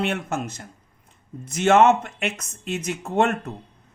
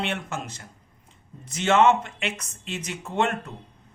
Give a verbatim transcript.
function g of x is equal to